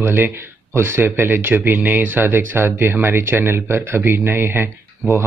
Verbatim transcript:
बोले उससे पहले जो भी नए साथ एक साथ भी हमारे चैनल पर अभी नए हैं वो